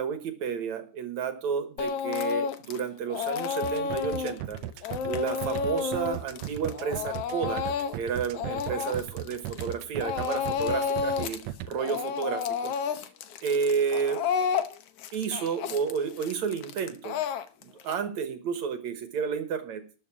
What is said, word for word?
Wikipedia el dato de que durante los años setenta y ochenta la famosa antigua empresa Kodak, que era la empresa de, de fotografía, de cámaras fotográficas y rollo fotográfico, eh, hizo, o, o hizo el intento, antes incluso de que existiera la internet,